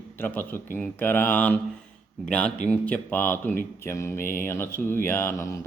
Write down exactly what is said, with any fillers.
పుత్రపశుకింకరాన్ జ్ఞాతిం చ పాతు నిత్యం మే అనసూయానంద